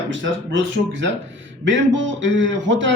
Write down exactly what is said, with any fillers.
yapmışlar. Burası çok güzel. Benim bu e, hotel